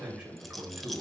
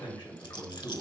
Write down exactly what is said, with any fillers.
Attention for twenty-two.